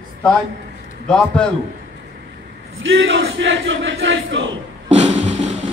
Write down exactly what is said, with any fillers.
Stań do apelu. Zginął śmiercią męczeńską!